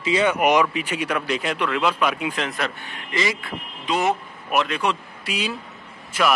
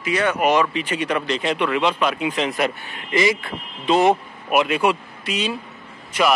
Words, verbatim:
और पीछे की तरफ देखें तो रिवर्स पार्किंग सेंसर एक दो और देखो तीन चार